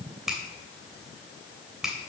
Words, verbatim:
(no speech)